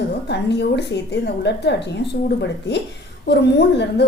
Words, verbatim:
தண்ணியோடு சேர்த்து இந்த உலர்த்த அரிசியும் சூடுபடுத்தி ஒரு மூணுலேருந்து